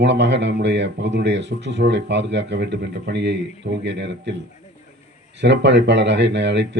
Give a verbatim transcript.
மூலமாக நம்முடைய பகுதியுடைய சுற்றுச்சூழலை பாதுகாக்க வேண்டும் என்ற பணியை துவங்கிய நேரத்தில் சிறப்பு அழைப்பாளராக என்னை அழைத்து